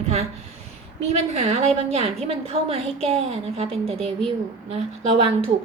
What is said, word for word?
นะคะมีปัญหาอะไรบางอย่างที่มันเข้ามาให้แก้นะคะเป็น The Devil นะระวังถูก